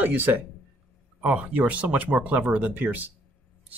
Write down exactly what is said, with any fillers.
You say. Oh, you are so much more cleverer than Pierce.